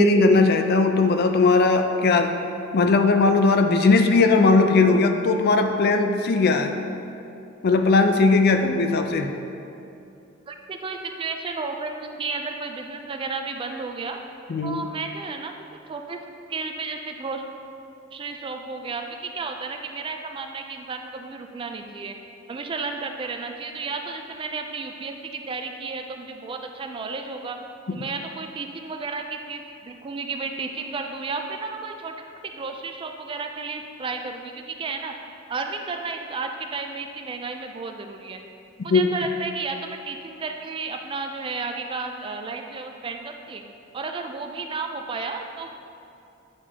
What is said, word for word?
नहीं करना चाहता हूँ। तुम बताओ तुम्हारा क्या मतलब, अगर मान लो तुम्हारा बिजनेस भी अगर मान लो फेल हो गया तो तुम्हारा प्लान सी क्या है, मतलब प्लान सी के क्या के हिसाब से। अगर से कोई सिचुएशन हो गई कि अगर कोई बिजनेस वगैरह भी बंद हो गया, तो हम्म। मैं जो है ना छोटे स्केल पे जैसे ग्रोसरी शॉप हो गया, क्योंकि क्या होता है ना कि मेरा ऐसा मानना है कि इंसान को कभी भी रुकना नहीं चाहिए, हमेशा लर्न करते रहना चाहिए। तो या तो जैसे मैंने अपनी यूपीएससी की तैयारी की है तो मुझे बहुत अच्छा नॉलेज होगा, तो मैं या तो कोई टीचिंग वगैरह की चीज देखूंगी कि भाई टीचिंग कर दूं, या फिर ना कोई छोटी छोटी ग्रोसरी शॉप वगैरह के लिए ट्राई करूंगी, क्योंकि क्या है ना, अर्निंग करना इस आज के टाइम में इतनी महंगाई में बहुत जरूरी है। मुझे ऐसा लगता है कि या तो मैं टीचिंग करके अपना जो है आगे का लाइफ जो है वो स्पेंड करूंगी, और अगर वो भी ना हो पाया तो